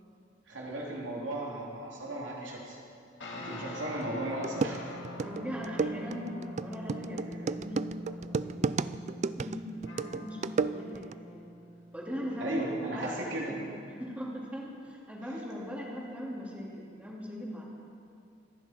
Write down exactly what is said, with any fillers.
خلي بالك الموضوع معصلة معاكي شخص، انت مش شخصيا الموضوع معصلة. يعني أحيانا وأنا راضية بنفسي مش متضايقة. قلت لها أنا فعلا ايوه انا حسيت كده. أنا فعلا مش متضايقة إنها بتعمل مشاكل بتعمل مشاكل مع